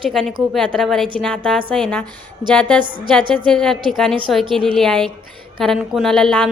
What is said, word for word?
ठिकाणी खूप यात्रा भरायची ना, आता असं आहे ना, ज्या त्या ज्याच्या ज्या ठिकाणी सोय केलेली आहे, कारण कोणाला लांब